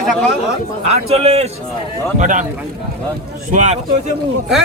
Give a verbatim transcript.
আটচল্লিশ